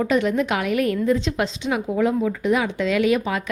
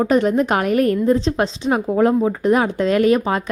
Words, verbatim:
போட்டதுலேருந்து காலையில் எந்திரிச்சு ஃபஸ்ட்டு நான் கோலம் போட்டுட்டு தான் அடுத்த வேலையை பார்க்க